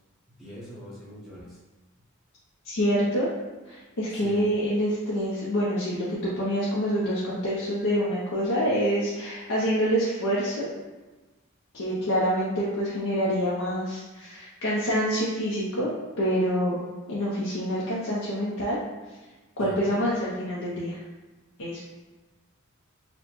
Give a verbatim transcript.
diez o doce millones. Es Sí, que el estrés, bueno, sí, lo que tú ponías como esos dos contextos de una cosa es haciendo el esfuerzo, que claramente pues generaría más cansancio físico, pero en oficina el cansancio mental, ¿cuál pesa más al final del día? Eso.